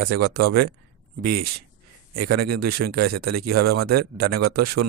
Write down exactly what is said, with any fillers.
আছে কত হবে বিশ। এখানে কিন্তু দুই সংখ্যা আছে, তাহলে কি হবে আমাদের ডানে কত শূন্য